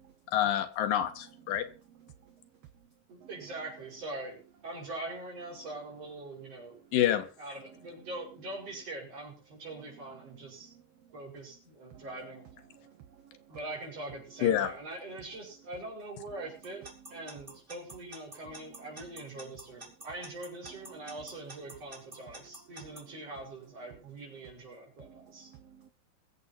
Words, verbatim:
uh, are not, right? Exactly. Sorry, I'm driving right now, so I'm a little, you know, yeah, out of it. But don't don't be scared. I'm totally fine. I'm just focused on driving, but I can talk at the same yeah. time. And, I, and it's just I don't know where I fit, and hopefully, you know, coming in, I really enjoy this room. I enjoy this room, and I also enjoy Quantum Photonics. These are the two houses I really enjoy on Clubhouse.